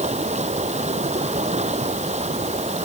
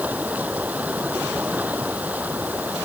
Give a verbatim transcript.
(no speech)